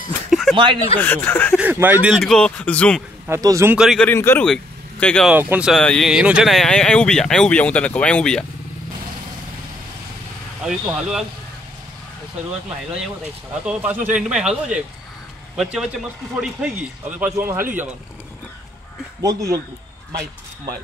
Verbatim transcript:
my दिल को zoom my દિલ કો ઝૂમ હા તો ઝૂમ કરી કરીને કરું કઈક કઈક કોણ એનું છે ને અહીં ઊભી જા અહીં ઊભી જા હું તને કહું અહીં ઊભી જા આવી તો હાલો હાલ શરૂઆતમાં હાલો જેવો થાય હા તો પાછું સેન્ડમાં હાલો જાય વચ્ચે વચ્ચે મસ્તી થોડી થઈ ગઈ હવે પાછું આમાં હાલ્યું જવાનું બોલતું બોલતું માય માય